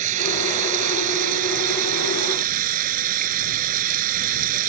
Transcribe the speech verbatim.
(no speech)